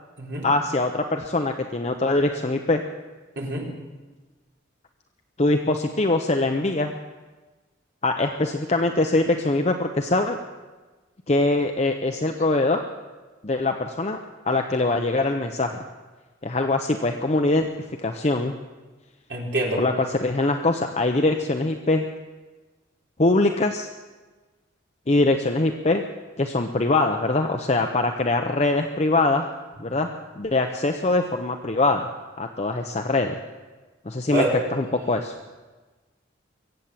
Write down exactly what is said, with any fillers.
uh-huh. hacia otra persona que tiene otra dirección I P, uh-huh. tu dispositivo se le envía a específicamente esa dirección I P porque sabe que eh, es el proveedor de la persona a la que le va a llegar el mensaje. Es algo así, pues es como una identificación Entiendo. por la cual se rigen las cosas. Hay direcciones I P públicas y direcciones I P que son privadas, ¿verdad? O sea, para crear redes privadas, ¿verdad? De acceso de forma privada a todas esas redes. No sé si bueno, me afectas un poco eso.